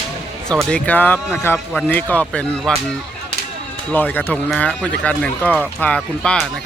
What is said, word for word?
สวัสดีครับนะครับวันนี้ก็เป็นวันลอยกระทงนะฮะผู้จัดการหนึ่งก็พาคุณป้านะครับ